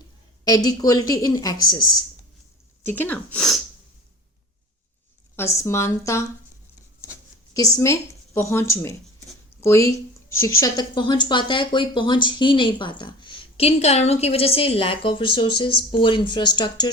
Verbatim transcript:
एडिक्वलिटी in excess, ठीक है ना, असमानता किसमें, पहुंच में, कोई शिक्षा तक पहुंच पाता है, कोई पहुंच ही नहीं पाता, किन कारणों की वजह से, lack of resources, poor infrastructure,